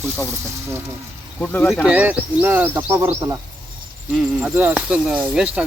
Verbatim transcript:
ಕುಯ್ಕೊಬಿಡುತ್ತೆ. ಕುಡ್ಲು ಇನ್ನ ದಪ್ಪ ಬರುತ್ತಲ್ಲ ಅದು ಅಷ್ಟೊಂದು ವೇಸ್ಟ್ ಆಗುತ್ತೆ.